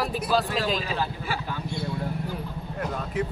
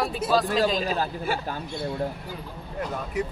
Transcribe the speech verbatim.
big boss में गई है काम के लिए